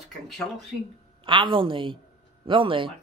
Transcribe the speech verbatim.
Dat kan ik zelf zien. Ah, wel nee. Wel nee.